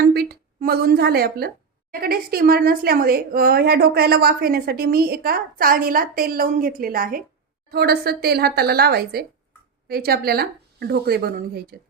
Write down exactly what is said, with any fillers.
पीठ मळून झालंय आपलं. आपल्याकडे स्टीमर नसल्यामुळे ह्या ढोकळ्याला वाफ येण्यासाठी मी एका चाळणीला तेल लावून घेतलेलं आहे. थोडंसं तेल हाताला लावायचं. याचे आपल्याला ढोकळे बनवून घ्यायचे.